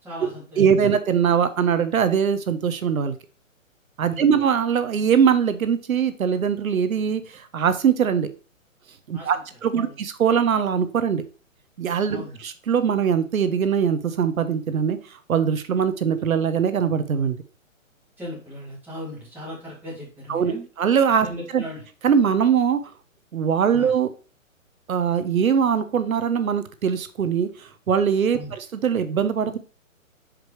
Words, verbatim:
చాలా సంతోషం. ఏదైనా తిన్నావా అన్నాడంటే అదే సంతోషమండి వాళ్ళకి. అదే మన వాళ్ళు ఏం మన దగ్గర నుంచి తల్లిదండ్రులు ఏది ఆశించరండి. బాధ్యతలు కూడా ఆశించరు. తీసుకోవాలని ఆళ్ళు అనుకోరండి. యాళ్ళ అవునండి. దృష్టిలో మనం ఎంత ఎదిగినా, ఎంత సంపాదించినాని వాళ్ళ దృష్టిలో మనం చిన్న పిల్లల్లాగానే కనపడతామండి. చిన్న పిల్లాడిలా అవునండి. చాలా కరెక్ట్‌గా చెప్పారు మీరు. అవునండి. ఆళ్ళు చిన్న ఆశించరండి. పిల్లాడు కానీ మనము వాళ్ళు ఆ! ఆహ్, ఏం అనుకుంటున్నారని మనకు తెలుసుకొని, వాళ్ళు ఏ హ్మ్. పరిస్థితుల్లో ఇబ్బంది పడదు